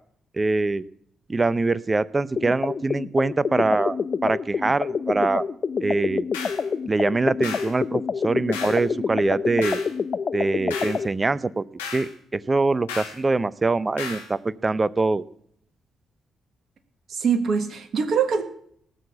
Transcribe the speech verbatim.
eh, y la universidad tan siquiera no tiene en cuenta para, para quejar, para eh, le llamen la atención al profesor y mejore su calidad de, de, de enseñanza, porque es que eso lo está haciendo demasiado mal y nos está afectando a todos. Sí, pues yo creo que